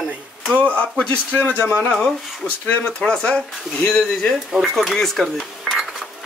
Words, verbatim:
नहीं। तो आपको जिस ट्रे में जमाना हो उस ट्रे में थोड़ा सा घी दे दीजिए और उसको ग्रीस कर दीजिए।